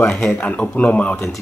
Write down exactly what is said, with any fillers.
Go ahead and open up my authentication.